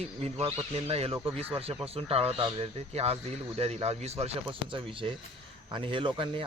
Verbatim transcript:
विधवा पत्नींना हे लोक वीस वर्षापासून टाळत आले की आज देईल उद्या देईल, आज वीस वर्षापासूनचा विषय आणि हे लोकांनी